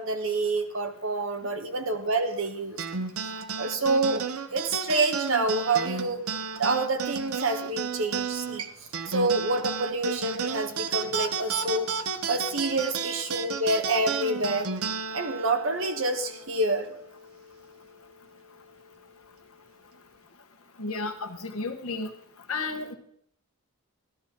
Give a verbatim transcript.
the lake or pond or even the well they used. Uh, So it's strange now how you how the things has been changed. See, so water pollution has become like a so a serious issue where everywhere, and not only just here. Yeah, absolutely. And